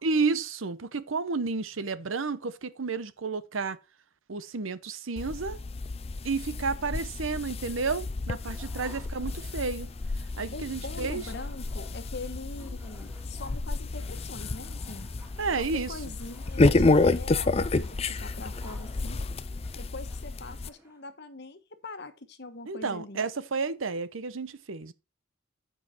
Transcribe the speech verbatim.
Isso, porque como o nicho ele é branco, eu fiquei com medo de colocar o cimento cinza e ficar aparecendo, entendeu? Na parte de trás ia ficar muito feio. Aí o que, que a gente fez? O branco é que ele some com as imperfeições, né? Assim, é isso. Make it more like defined. Depois que você passa, acho que não dá pra nem reparar que tinha alguma coisa. Então, ali. Essa foi a ideia. O que, que a gente fez?